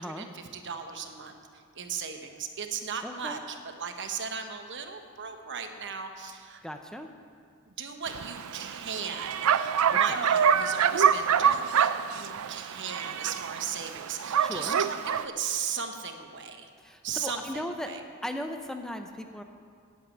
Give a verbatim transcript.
हाँ। fifty dollars a month in savings. It's not Okay. much, but like I said, I'm a little broke right now. Gotcha. Do what you can. My motto has always been do what you can as far as savings. Just Sure. try to put something away. So I Something know that away. I know that sometimes people are